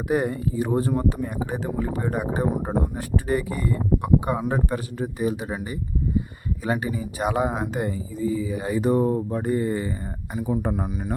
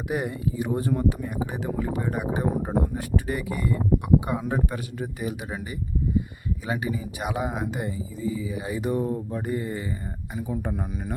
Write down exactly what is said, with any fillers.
అయితే ఈ రోజు మొత్తం ఎక్కడైతే మునిగిపోయాడో అక్కడే ఉంటాడు. నెక్స్ట్ డేకి పక్కా హండ్రెడ్ పర్సెంటేజ్ తేలుతాడండి. ఇలాంటివి నేను చాలా అంటే ఇది ఐదో బాడీ అనుకుంటున్నాను నేను.